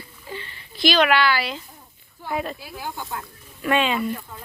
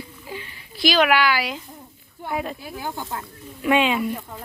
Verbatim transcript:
คิวลายใครก็แม่น